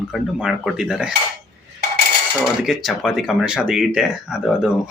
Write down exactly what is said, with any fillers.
ಅಂದ್ಕೊಂಡು ಮಾಡಿಕೊಟ್ಟಿದ್ದಾರೆ. ಸೊ ಅದಕ್ಕೆ ಚಪಾತಿ ಕಾಂಬಿನೇಷನ್ ಅದು ಈಟೆ ಅದು ಅದು